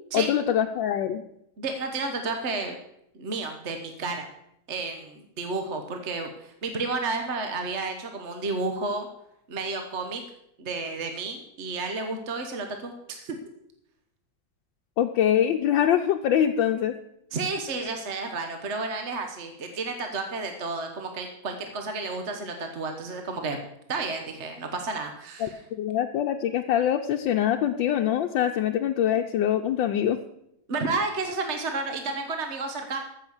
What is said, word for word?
¿O tú le Sí, tocaste a él? de- no tiene un tatuaje mío, de mi cara, en dibujo, porque mi primo una vez me había hecho como un dibujo medio cómic de, de mí y a él le gustó y se lo tatuó. Ok, raro, pero entonces. Sí, sí, ya sé, es raro, pero bueno, él es así, t- tiene tatuajes de todo, es como que cualquier cosa que le gusta se lo tatúa, entonces es como que, está bien, dije, no pasa nada. La la chica está algo obsesionada contigo, ¿no? O sea, se mete con tu ex y luego con tu amigo. ¿Verdad? Es que eso se me hizo raro, y también con amigos cercanos.